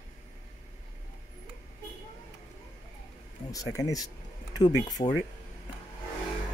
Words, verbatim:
One second, it's too big for it.